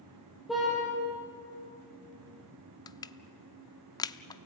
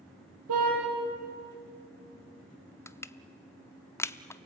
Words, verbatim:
(no speech)